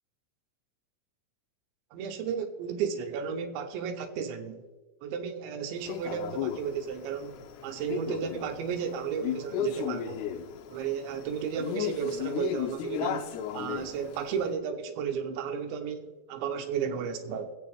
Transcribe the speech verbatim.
আমি আসলে উড়তে চাই, কারণ আমি পাখি হয়ে থাকতে চাই না। হয়তো আমি আহ, সেই সময়টা হয়তো পাখি হতে চাই, কারণ আহ, সেই মুহূর্তে যদি আমি পাখি হয়ে যাই তাহলে আমি ওদের সাথে যেতে পারবো। এবারে আহ, তুমি যদি আমাকে সেই ব্যবস্থাটা করে দাও, আমাকে যদি, আহ, সে পাখি বানিয়ে দাও কিছুক্ষণের জন্য, তাহলে হয়তো আমি আহ, বাবার সঙ্গে দেখা করে আসতে পারবো।